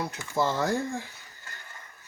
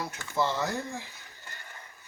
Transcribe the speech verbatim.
to five.